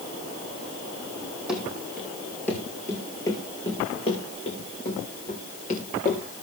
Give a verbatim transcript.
(no speech)